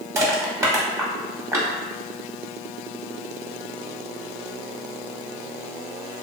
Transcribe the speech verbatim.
(no speech)